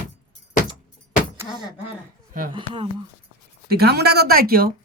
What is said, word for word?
ते घामून आता दाय किंवा